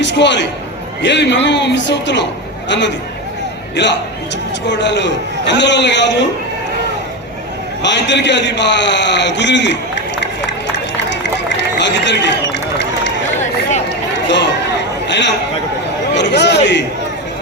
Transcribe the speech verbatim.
తీసుకోవాలి, ఏది మనం మిస్ అవుతున్నాం అన్నది. ఇలా ఇచ్చిపుచ్చుకోవడాలు అందువల్ల కాదు, మా ఇద్దరికి అది మా కుదిరింది, మాకిద్దరికి. సో అయినా మరొకసారి